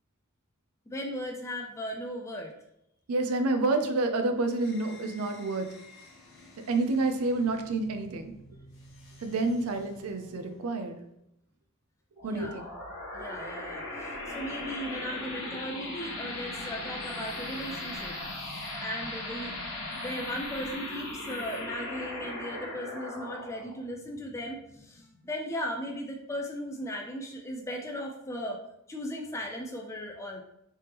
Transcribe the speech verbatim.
When words have uh, no worth. Yes, when my words to the other person is no is not worth, anything I say will not change anything. So then silence is required. What do you think? Yeah, yeah, yeah, yeah. So maybe in an argument, or maybe uh, let's uh, talk about a relationship, and the where one person keeps uh, nagging and the other person is not ready to listen to them. Then yeah, maybe the person who's nagging sh- is better off uh, choosing silence over all.